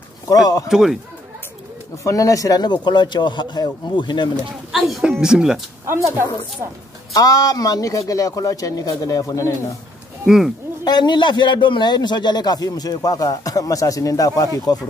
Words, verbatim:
Kro Chogori Fonana Sirana Bocolocho Mu Hinemine. Bismillah. I'm not a Ah, Manica Gale Colocha and Nica Gale Fonana. Hm. And you laugh here at Domina and Sojaleka film, so Quaka, Massasin and Dapaki coffee.